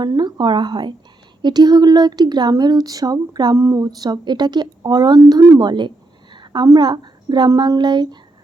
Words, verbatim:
রান্না করা হয়। এটি হলো একটি গ্রামের উৎসব, গ্রাম্য উৎসব। এটাকে অরন্ধন বলে। আমরা গ্রাম বাংলায়